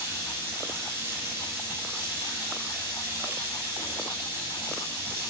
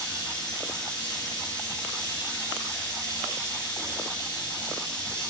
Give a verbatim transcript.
(no speech)